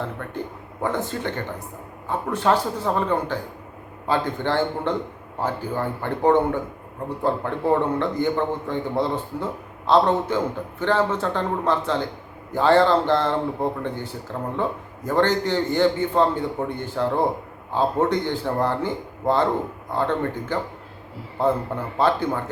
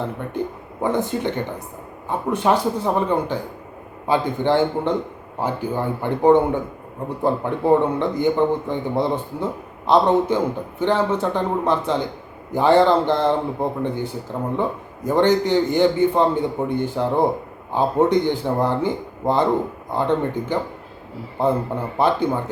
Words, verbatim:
దాన్ని బట్టి వాళ్ళని సీట్లు కేటాయిస్తారు. అప్పుడు శాశ్వత సభలుగా ఉంటాయి. పార్టీ ఫిరాయింపు ఉండదు, పార్టీ పడిపోవడం ఉండదు, ప్రభుత్వాలు పడిపోవడం ఉండదు. ఏ ప్రభుత్వం అయితే మొదలొస్తుందో ఆ ప్రభుత్వమే ఉంటుంది. ఫిరాయింపుల చట్టాన్ని కూడా మార్చాలి. యాయారాం గాయారంను పోకుండా చేసే క్రమంలో ఎవరైతే ఏ బీఫామ్ మీద పోటీ చేశారో ఆ పోటీ చేసిన వారిని వారు ఆటోమేటిక్గా మన పార్టీ మారితే